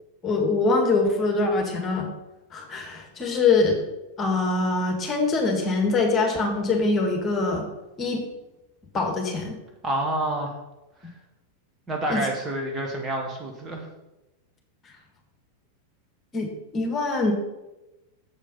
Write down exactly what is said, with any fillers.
我我忘记我付了多少钱了，就是呃签证的钱，再加上这边有一个医保的钱，啊，那大概一是一个什么样的数字？一一万